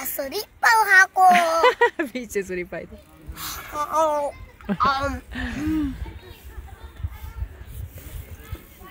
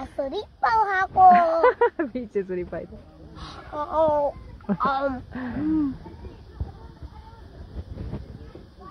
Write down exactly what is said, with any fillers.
Selipau ako. Bisa selipau itu. Oh, um.